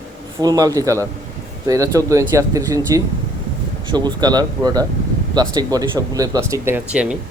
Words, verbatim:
ফুল multi colour. তো এটা চোদ্দো ইঞ্চি আটত্রিশ ইঞ্চি সবুজ কালার পুরোটা, প্লাস্টিক বডি, সবগুলোই প্লাস্টিক দেখাচ্ছি আমি।